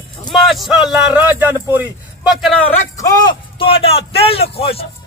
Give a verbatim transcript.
माशाअल्लाह राजनपुरी बकरा रखो तो दिल खुश।